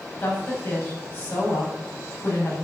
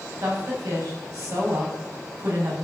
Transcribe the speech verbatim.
stuff the fish, sew up, put in a